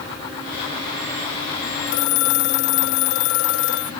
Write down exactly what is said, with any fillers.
(no speech)